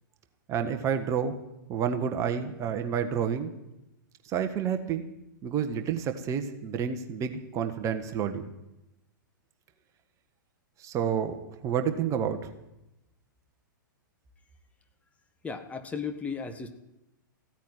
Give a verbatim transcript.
And if I draw one good eye uh, in my drawing, so I feel happy because little success brings big confidence slowly. So what do you think about? Yeah, absolutely. As you